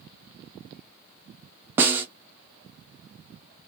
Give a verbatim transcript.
(no speech)